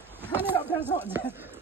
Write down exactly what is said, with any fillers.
他那照片是我这。